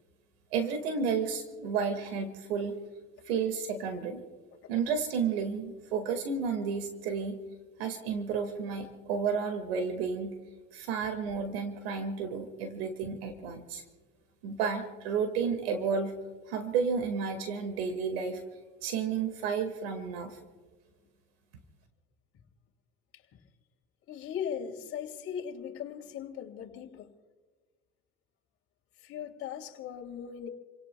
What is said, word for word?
Everything else, while helpful, feels secondary. Interestingly, focusing on these three has improved my overall well being far more than trying to do everything at once. But routine evolve. How do you imagine daily life changing five from now? Yes, I see it becoming simple but deeper. Few tasks were more